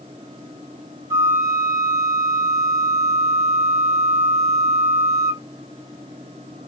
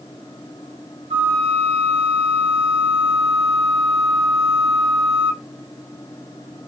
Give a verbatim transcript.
(no speech)